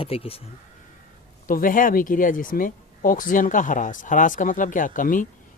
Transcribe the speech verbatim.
कहते किसे हैं? तो वह अभिक्रिया जिसमें ऑक्सीजन का ह्रास, ह्रास का मतलब क्या, कमी,